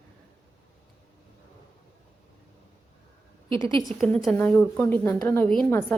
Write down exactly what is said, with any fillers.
ಈ ರೀತಿ ಚಿಕನ್ನ ಚೆನ್ನಾಗಿ ಹುರ್ಕೊಂಡಿದ ನಂತರ ನಾವೇನು ಮಸಾಲೆ